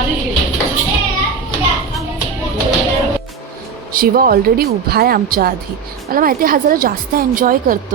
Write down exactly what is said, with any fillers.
Shiva already उभा आहे आमच्या आधी. मला माहिती आहे हा जरा जास्त एन्जॉय करतो.